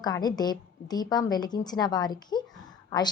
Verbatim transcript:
కానీ దే దీపం వెలిగించిన వారికి